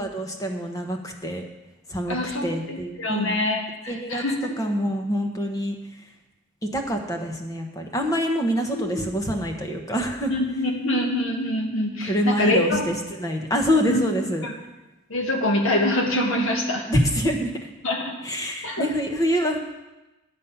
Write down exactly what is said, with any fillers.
どうしても長くて寒あ、くそうてってですいう、ようん、ね。いち、にがつとかも本当に痛かったですね、やっぱり。あんまりもうみんな外で過ごさないというか うんうんうんうんうんうん。なんか車移動して冷蔵、室内で。あ、そうです、そうです。冷蔵庫みたいだなって思いました。ですよね。で、冬冬は